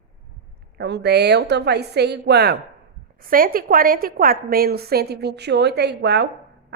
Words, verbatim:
Então, delta vai ser igual. cento e quarenta e quatro menos cento e vinte e oito é igual